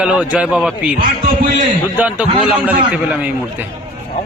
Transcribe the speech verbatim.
Hello জয় বাবা পীর, দুর্দান্ত গোল আমরা দেখতে পেলাম এই মুহূর্তে।